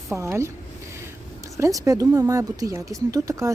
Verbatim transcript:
Фаль. В принципі, я думаю, має бути якісно. Тут така